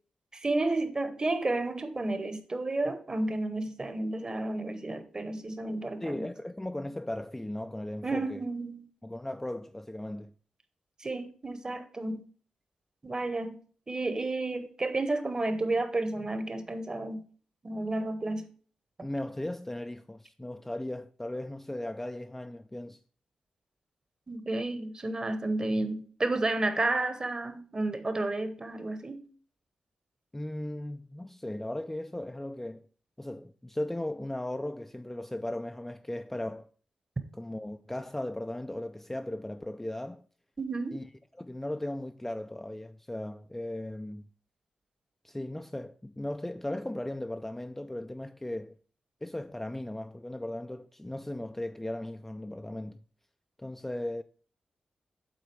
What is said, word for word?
Sí necesita, tiene que ver mucho con el estudio, aunque no necesariamente sea la universidad, pero sí son Sí, es, importantes. es como con ese perfil, ¿no? Con el enfoque, Ujú. o con un approach, básicamente. Sí, exacto. Vaya. ¿Y, y qué piensas como de tu vida personal que has pensado a largo plazo? Me gustaría tener hijos, me gustaría, tal vez, no sé, de acá a diez años, pienso. Ok, suena bastante bien. ¿Te gustaría una casa, un de- otro depa, algo así? Mm, no sé, la verdad que eso es algo que, o sea, yo tengo un ahorro que siempre lo separo mes a mes, que es para como casa, departamento o lo que sea, pero para propiedad. Ujú. Y es algo que no lo tengo muy claro todavía. O sea, em, sí, no sé. Me gustaría, tal vez compraría un departamento, pero el tema es que eso es para mí nomás, porque un departamento, ch- no sé si me gustaría criar a mis hijos en un departamento. Entonces,